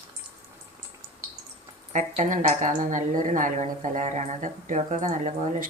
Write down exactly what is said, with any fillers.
പെട്ടെന്ന് ഉണ്ടാക്കാവുന്ന നല്ലൊരു നാല് മണി പലഹാരമാണ്. അത് കുട്ടികൾക്കൊക്കെ നല്ലപോലെ